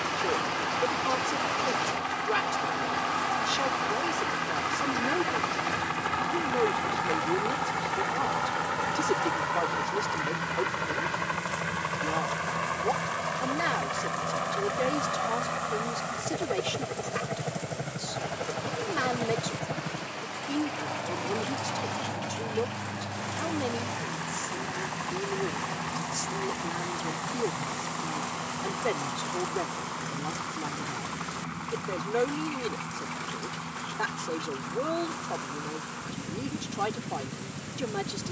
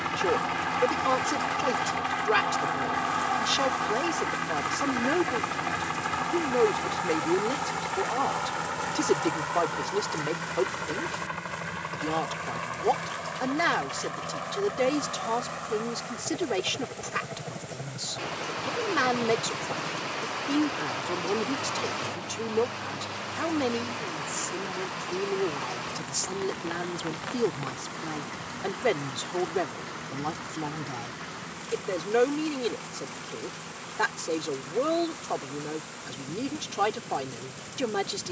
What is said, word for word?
Sure, but the parts of hate racked the blood and shed praise at the father, some noble deed. Who knows what it may be in letters or art? 'Tis a dignified business to make folk think. The art cried, "What?" And now, said the teacher, the day's task brings consideration of practical things. If a man makes a profit of fifteen pounds on one week's take from two milk cows, how many in single feeling away to the sunlit lands when field mice play and fens hold revel in light of lang day? If there's no meaning in it, said the curate, that saves a world of trouble, you know, as we needn't try to find any. Your Majesty